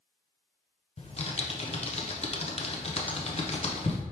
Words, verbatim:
(no speech)